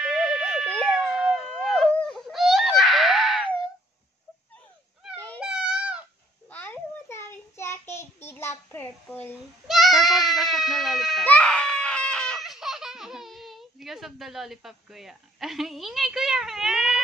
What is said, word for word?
Mommy, what happened jacket? Dila purple. Purple because of the lollipop. Because of the lollipop, kuya. Ingay, kuya!